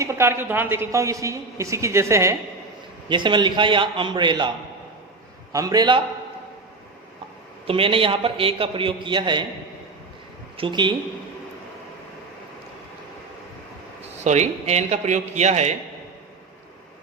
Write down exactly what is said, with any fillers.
इसी प्रकार के उदाहरण देख लेता हूँ इसी इसी की जैसे है, जैसे मैंने लिखा है यहाँ अम्ब्रेला। अम्ब्रेला तो मैंने यहाँ पर ए का प्रयोग किया है, चूंकि सॉरी एन का प्रयोग किया है